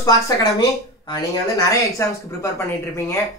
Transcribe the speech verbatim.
Sparks Academy. நீங்க வந்து நிறைய எக்ஸாம்ஸ்க்கு ப்ரிப்பேர் பண்ணிட்டு இருப்பீங்க.